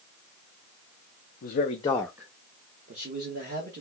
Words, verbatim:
It was very dark, but she was in the habit of